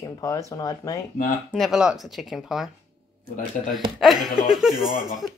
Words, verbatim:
chicken pies when I had meat. No. Never liked a chicken pie. Well, they said they never liked you either.